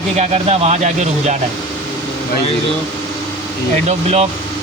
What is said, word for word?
क्या करना है, वहाँ जाके रुक जाना है। End of block